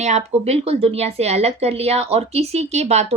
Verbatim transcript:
आपको बिल्कुल दुनिया से अलग कर लिया और किसी की बातों